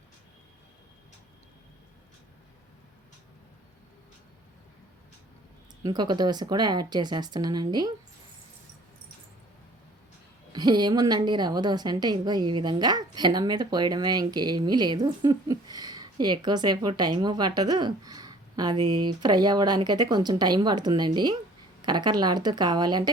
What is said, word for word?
ఇంకొక దోశ కూడా యాడ్ చేసేస్తున్నానండి. ఏముందండి, రవ్వ దోశ అంటే ఇదిగో ఈ విధంగా పెనం మీద పోయడమే, ఇంకేమీ లేదు. ఎక్కువసేపు టైము పట్టదు. అది ఫ్రై అవ్వడానికైతే కొంచెం టైం పడుతుందండి. కరకరలాడుతూ కావాలి అంటే